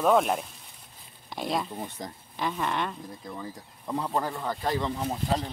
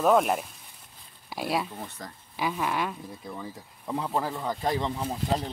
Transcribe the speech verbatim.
dólares. Allá. ¿Cómo está? Ajá. Mire qué bonito. Vamos a ponerlos acá y vamos a mostrarles